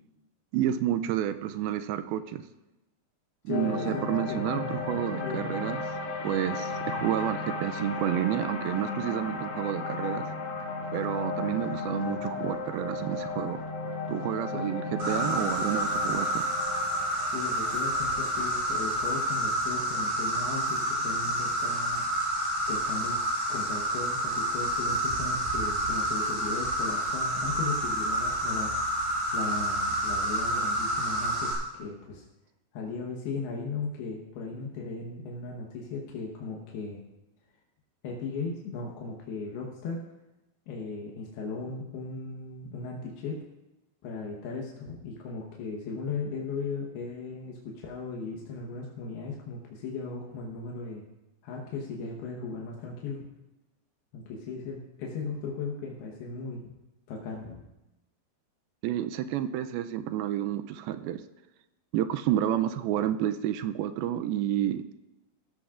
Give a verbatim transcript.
Y es mucho de personalizar coches. No sé, por mencionar otro juego de carreras, pues he jugado al G T A cinco en línea, aunque no es precisamente un juego de carreras, pero también me ha gustado mucho jugar carreras en ese juego. ¿Tú juegas al G T A o alguna vez lo jugaste? Sí, lo que quiero siempre sí, sobre todo con los juegos que me enseñan que todo el mundo está tratando de comprar cosas y todo eso, yo como que como que los servidores colapsan antes de que llegara la, la, la ola grandísima hackers que pues al día de hoy siguen habiendo, aunque por ahí me enteré en una noticia que como que Epic Games, no, como que Rockstar eh, instaló un, un, un anti-cheat para evitar esto, y como que según lo he, lo he escuchado y visto en algunas comunidades, como que sí llevó como el número de hackers y ya se puede jugar más tranquilo. Aunque sí, ese, ese es otro juego que me parece muy bacano. Sí, sé que en P C siempre no ha habido muchos hackers. Yo acostumbraba más a jugar en PlayStation cuatro y